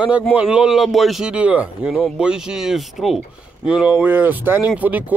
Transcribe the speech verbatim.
And I want Lola Boishi there. You know, Boishi is true. You know, we're standing for the